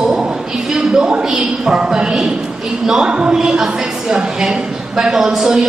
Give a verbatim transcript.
So, if you don't eat properly, it not only affects your health but also your